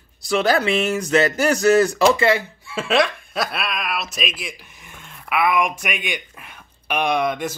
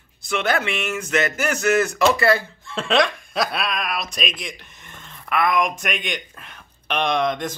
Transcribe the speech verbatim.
So that means that this is, okay, I'll take it. I'll take it. Uh, this